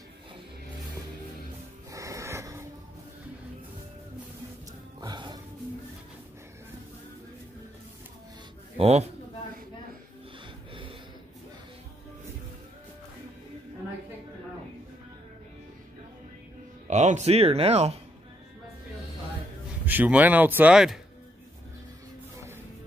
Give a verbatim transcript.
Oh. And I kicked him out. I don't see her now. She must be outside. She went outside.